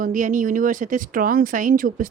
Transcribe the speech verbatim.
ఉంది అని యూనివర్స్ అయితే స్ట్రాంగ్ సైన్ చూపిస్తుంది.